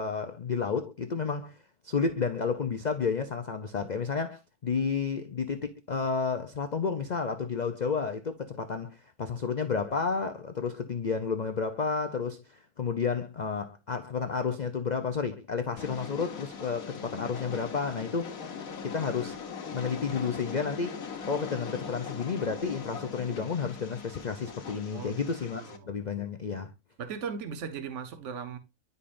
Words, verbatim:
di laut itu memang sulit, dan kalaupun bisa biayanya sangat-sangat besar. Kayak misalnya di di titik uh, Selat Tombong misal, atau di Laut Jawa, itu kecepatan pasang surutnya berapa, terus ketinggian gelombangnya berapa, terus kemudian uh, kecepatan arusnya itu berapa, sorry elevasi pasang surut, terus uh, kecepatan arusnya berapa. Nah itu kita harus meneliti dulu, sehingga nanti oh dengan kecepatan segini berarti infrastruktur yang dibangun harus dengan spesifikasi seperti ini. Kayak gitu sih Mas, lebih banyaknya. Iya. Berarti itu nanti bisa jadi masuk dalam